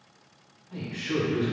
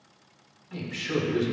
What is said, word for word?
I'm sure he was